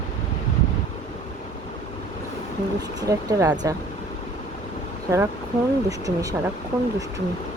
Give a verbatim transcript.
দুষ্টুর একটা রাজা, সারাক্ষণ দুষ্টুমি, সারাক্ষণ দুষ্টুমি।